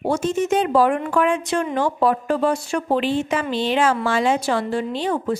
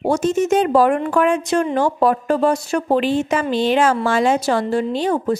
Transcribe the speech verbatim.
অতিথিদের বরণ করার জন্য পট্টবস্ত্র পরিহিতা মেয়েরা মালা চন্দন নিয়ে উপস্থিত।